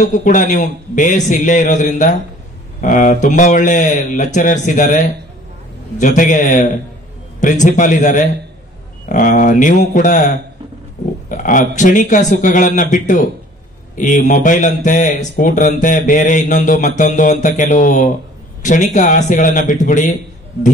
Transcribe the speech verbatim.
ಕೂಡ ನೀವು ಬೇಸ್ ಇಲ್ಲೇ ಇರೋದ್ರಿಂದ ತುಂಬಾ ಒಳ್ಳೆ ಲೆಕ್ಚರರ್ಸ್ ಇದ್ದಾರೆ, ಜೊತೆಗೆ ಪ್ರಿನ್ಸಿಪಾಲ್ ಇದ್ದಾರೆ. ನೀವು ಕೂಡ ಆ ಕ್ಷಣಿಕ ಸುಖಗಳನ್ನ ಬಿಟ್ಟು ಈ ಮೊಬೈಲ್ ಅಂತೆ, ಸ್ಕೂಟರ್ ಅಂತೆ, ಬೇರೆ ಇನ್ನೊಂದು ಮತ್ತೊಂದು ಅಂತ ಕೆಲವು ಕ್ಷಣಿಕ ಆಸೆಗಳನ್ನ ಬಿಟ್ಬಿಡಿ.